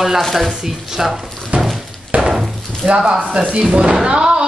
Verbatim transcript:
la salsiccia. La pasta si buona.